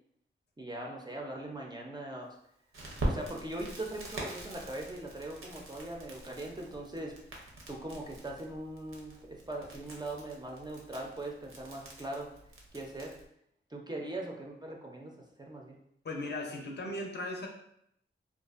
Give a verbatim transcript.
Y ya, no sé, hablarle mañana. O sea, porque yo ahorita traigo muchas cosas en la cabeza y la traigo como todavía medio caliente, entonces tú como que estás en un, es para ti un lado más neutral, puedes pensar más claro qué hacer. ¿Tú qué harías o qué me recomiendas hacer más bien? Pues mira, si tú también traes